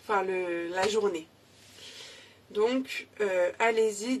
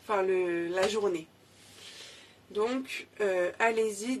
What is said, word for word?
enfin le, la journée. Donc euh, allez-y